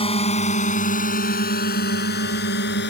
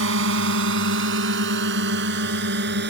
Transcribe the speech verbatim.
(no speech)